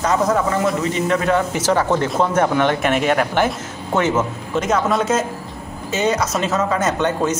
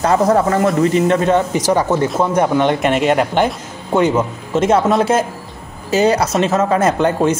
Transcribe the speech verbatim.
তাৰ পাছত আপোনাক মই দুই তিনিটা ভিতৰত পিছত আকৌ দেখুৱাম যে আপোনালোকে কেনেকৈ ইয়াত এপ্লাই কৰিব গতিকে আপোনালোকে এই আঁচনিখনৰ কাৰণে এপ্লাই কৰিছে